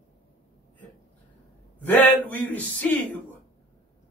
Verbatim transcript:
Then we receive